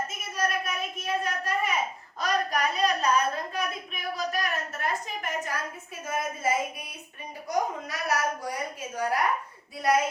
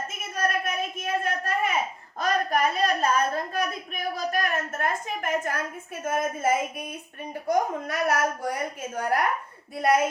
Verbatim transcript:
के द्वारा कार्य किया जाता है और काले और लाल रंग का अधिक प्रयोग होता है। और अंतर्राष्ट्रीय पहचान किसके द्वारा दिलाई गई? इस प्रिंट को मुन्ना लाल गोयल के द्वारा दिलाई